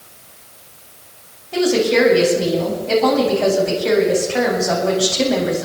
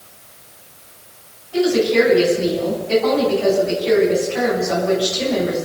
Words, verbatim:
It was a curious meal, if only because of the curious terms on which two members